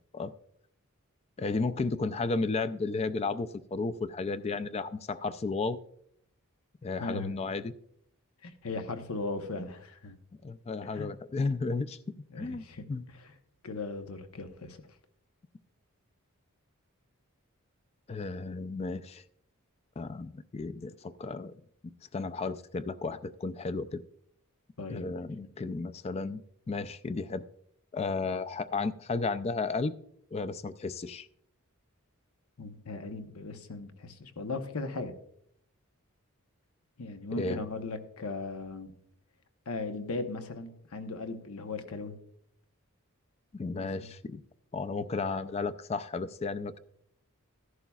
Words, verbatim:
اه. هي دي ممكن تكون حاجه من اللعب اللي هي بيلعبوا في الحروف والحاجات دي، يعني لا مثلا حرف الواو، هي حاجه من آه. النوعيه دي. هي حرف الواو فعلا. هي حاجه من ماشي. ماشي. كده دورك، يلا اسأل. آه، ماشي. آه، افكر. استنى بحاول افتكر لك واحده تكون حلوه كده. طيب آه، ماشي. ممكن مثلا، ماشي دي حلوه. آه، ح- عن- حاجه عندها قلب آه، بس ما بتحسش. آه، قلب بس ما بتحسش، والله في كذا حاجة. يعني ممكن ايه. أقول لك آه آه الباب مثلا عنده قلب اللي هو الكالون مثلا. ماشي. هو انا ممكن اعملها لك صح بس يعني ما